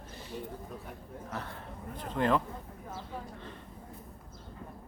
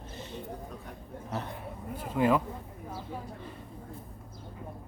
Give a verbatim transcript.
아, 죄송해요.